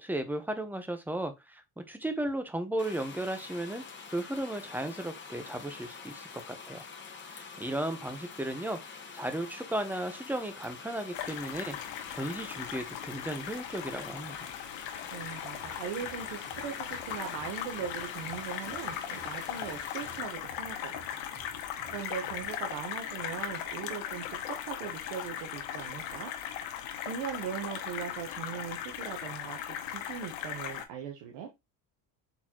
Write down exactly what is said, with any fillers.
노트 앱을 활용하셔서 뭐 주제별로 정보를 연결하시면은 그 흐름을 자연스럽게 잡으실 수 있을 것 같아요. 이러한 방식들은요, 자료 추가나 수정이 간편하기 때문에 전시 준비에도 굉장히 효율적이라고 합니다. 음, 알려진 그 스프레드시트나 마인드맵으로 정리를 하면 나중에 업데이트하기도 편할 것 같아요. 그런데 정보가 많아지면 오히려 좀 복잡하게 느껴질 때도 있지 않을까? 중요한 내용을 골라서 정리하는 팁이라던가 또 기준이 있다면 알려줄래?